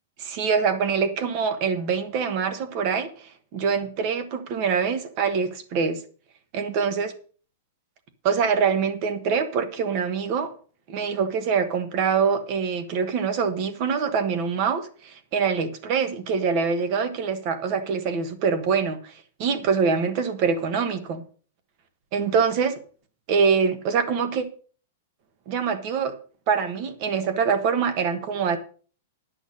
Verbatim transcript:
Sí, o sea, ponele como el veinte de marzo por ahí, yo entré por primera vez a AliExpress. Entonces, o sea, realmente entré porque un amigo me dijo que se había comprado, eh, creo que unos audífonos o también un mouse en AliExpress y que ya le había llegado y que le está, o sea, que le salió súper bueno y pues obviamente súper económico. Entonces, eh, o sea, como que llamativo para mí en esta plataforma eran como